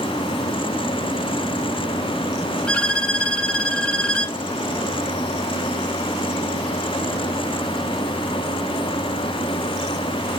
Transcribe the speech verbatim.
(no speech)